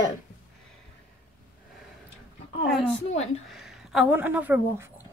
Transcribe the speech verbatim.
Oh, it's snowing. I want another waffle.